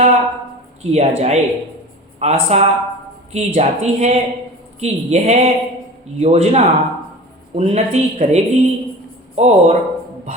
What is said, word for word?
किया जाए। आशा की जाती है कि यह योजना उन्नति करेगी और